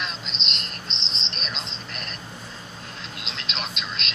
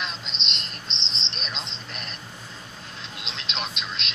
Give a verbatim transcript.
But she was scared awfully bad. Let me talk to her. She